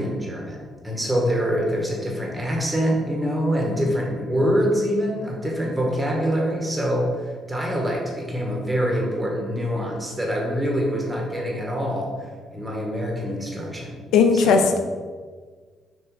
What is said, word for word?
in German. And so there, there's a different accent, you know, and different words even, a different vocabulary. So dialect became a very important nuance that I really was not getting at all in my American instruction. Interest.